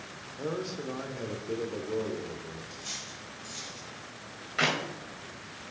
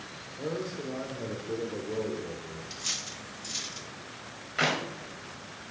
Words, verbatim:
Ernst and I had a bit of a row over it.